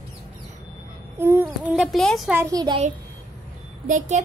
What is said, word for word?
In, in the place where he died, they kept